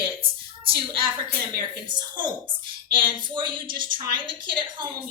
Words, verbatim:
to African Americans' homes. And for you just trying the kit at home,